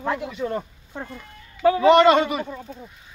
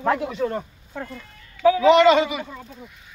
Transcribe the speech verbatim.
Mic किसी हो रहा है। बाबा बाबा